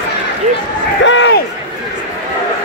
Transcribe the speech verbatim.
Go!